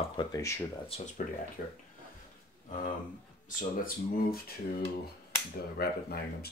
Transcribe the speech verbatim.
what they shoot at, so it's pretty accurate. Um, so let's move to the Rapid Magnums.